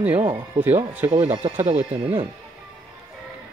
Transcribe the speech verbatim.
아니요, 보세요. 제가 왜 납작하다고 했냐면은